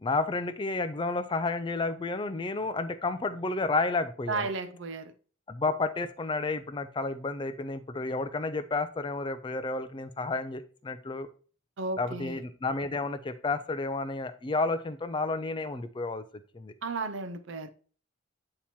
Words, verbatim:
నా ఫ్రెండ్‌కి ఎగ్జామ్‌లో సహాయం చేయలేకపోయాను. నేను అంటే కంఫర్టబుల్‌గా రాయలేకపోయాను. రాయలేకపోయారు. అబ్బా! పట్టేసుకున్నాడే ఇప్పుడు నాకు చాలా ఇబ్బందయిపోయింది. ఇప్పుడు ఎవడికన్నా జెప్పేస్తారేమో రేపు వేరే వాళ్ళకి నేను సహాయం చేసినట్లు. ఓకే. లేపోతే నా మీద ఏమన్నా చెప్పేస్తాడేమో అని ఈ ఆలోచనతో నాలో నేనే ఉండిపోవాల్సొచ్చింది. అలానే ఉండిపోయారు.